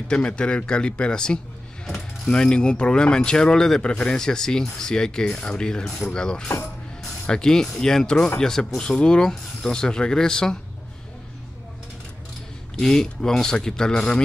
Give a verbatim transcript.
meter el caliper así, no hay ningún problema. En Chevrolet de preferencia sí, sí hay que abrir el purgador. Aquí ya entró, ya se puso duro, entonces regreso y vamos a quitar la herramienta.